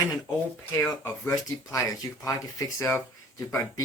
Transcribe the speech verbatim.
and an old pair of rusty pliers. You can probably fix it up just by